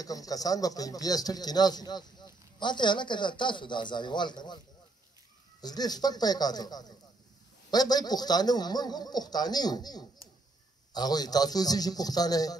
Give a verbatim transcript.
کوم کسان به په پی ایس ټل کې ناسو ماته هلکه تاسو دا ځایوال کړه اوس ډېر شپږ پی کاته وای بای پښتانه موږ پښتانه یو هغوی تاسو چې پښتانه